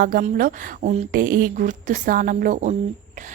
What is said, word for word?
భాగంలో ఉంటే ఈ గుర్తు స్థానంలో ఉం